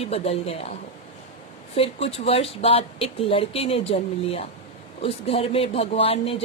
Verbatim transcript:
बदल गया हो। फिर कुछ वर्ष बाद एक लड़के ने जन्म लिया। उस घर में भगवान ने